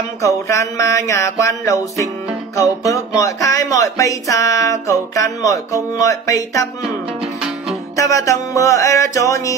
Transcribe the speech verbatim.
khẩu tran ma nhà quan lầu xình, khẩu phước mọi khai mọi bay xa, khẩu tran mọi không mọi bay thấp. Tháp ba tầng mưa ấy ra cho nhỉ.